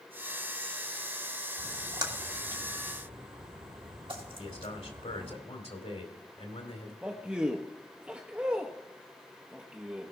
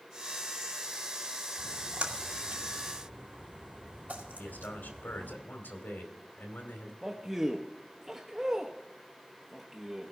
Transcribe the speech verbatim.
The astonished birds at once obeyed, and when they had... Fuck you! Fuck you! Fuck you!